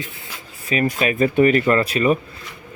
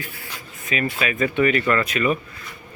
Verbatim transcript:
Same সাইজের তৈরি করা ছিল।